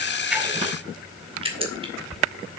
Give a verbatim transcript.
(no speech)